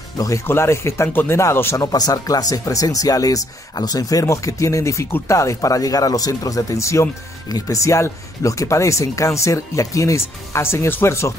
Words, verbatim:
los escolares que están condenados a no pasar clases presenciales, a los enfermos que tienen dificultades para llegar a los centros de atención, en especial los que padecen cáncer y a quienes hacen esfuerzos